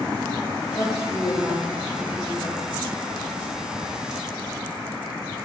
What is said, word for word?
That's the uh,